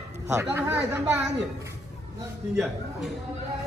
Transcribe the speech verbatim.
Dăm hai, dăm ba nhỉ? Gì nhỉ?